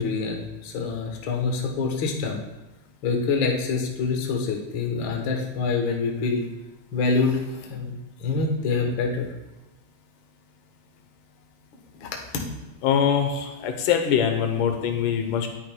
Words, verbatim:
a so stronger support system, equal access to resources. They, uh, that's why when we feel valued, um, you know, they are better. Uh, exactly, and one more thing we must